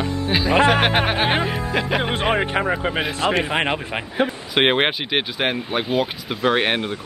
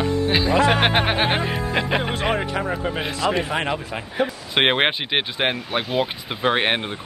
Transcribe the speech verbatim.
Lose all your camera equipment. I'll be fine, I'll be fine. So yeah, we actually did just then like walk to the very end of the